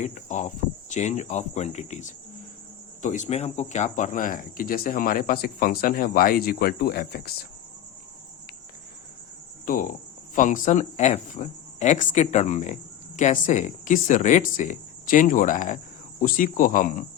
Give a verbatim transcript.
Rate of change of quantities. तो इसमें हमको क्या पढ़ना है कि जैसे हमारे पास एक फंक्शन है y is equal to F x, तो फंक्शन f x के टर्म में कैसे किस रेट से चेंज हो रहा है उसी को हम